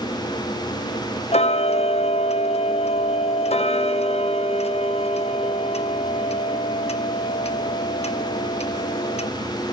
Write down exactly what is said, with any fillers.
(no speech)